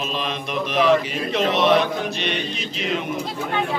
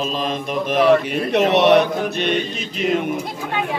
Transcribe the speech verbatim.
Lando da Gingawa Taji Yigim